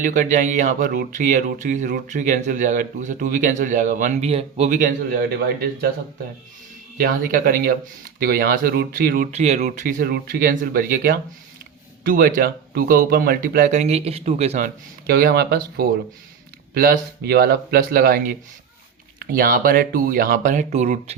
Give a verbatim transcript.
Value cut जाएंगे यहाँ पर रूट थ्री है, रूट थ्री से रूट थ्री कैंसिल हो जाएगा, टू से टू भी कैंसिल हो जाएगा, वन भी है वो भी कैंसिल हो जाएगा, डिवाइड जा सकता है। तो यहाँ से क्या करेंगे अब देखो यहाँ से रूट थ्री रूट थ्री है, रूट थ्री से रूट थ्री कैंसिल, बच गया क्या टू बचा, टू का ऊपर मल्टीप्लाई करेंगे इस टू के साथ, क्या हो गया हमारे पास फोर, प्लस ये वाला प्लस लगाएंगे, यहाँ पर है टू यहाँ पर है टू रूट थ्री